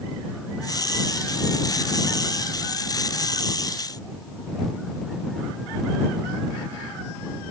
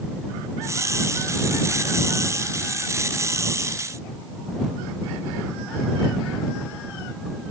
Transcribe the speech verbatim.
(no speech)